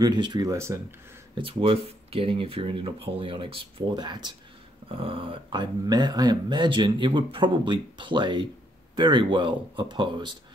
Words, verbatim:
good history lesson. It's worth getting if you're into Napoleonics for that. Uh, I, ma I imagine it would probably play very well opposed